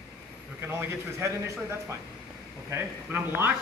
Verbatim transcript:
If it can only get to his head initially, that's fine. Okay? When I'm locked,